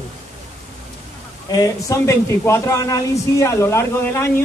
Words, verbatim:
Eh, son veinticuatro análisis a lo largo del año.